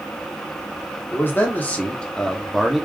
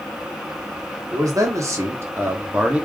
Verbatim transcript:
It was then the seat of Barney